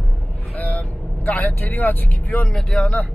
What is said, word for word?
daher tätigen hat sich Gebühren mit der, ne?